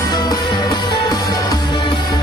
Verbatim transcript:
(no speech)